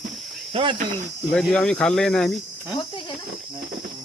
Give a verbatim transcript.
लय दिवस आम्ही खाल्लंय नाही आम्ही